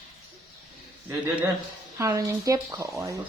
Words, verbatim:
เดี๋ยวเดี๋ยวเดี๋ยวหามันยังเจ็บคออยู่